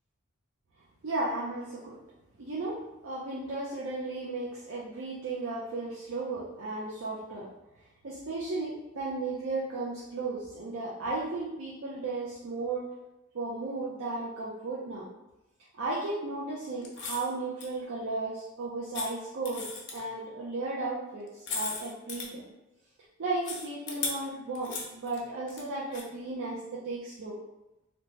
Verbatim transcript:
Yeah, I'm also good. You know, uh, winter suddenly makes everything uh, feel slower and softer, especially when New Year comes close, and uh, I feel people dress more for mood than comfort now. I keep noticing how neutral colors, oversized coats, and layered outfits are everywhere. Like people want warmth, but also that uh, clean aesthetics look.